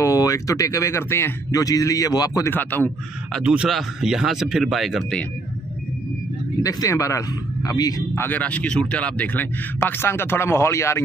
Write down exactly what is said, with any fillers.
तो एक तो टेक अवे करते हैं, जो चीज़ ली है वो आपको दिखाता हूँ, और दूसरा यहाँ से फिर बाय करते हैं। देखते हैं बहरहाल, अभी आगे रश की सूरत आप देख लें। पाकिस्तान का थोड़ा माहौल यार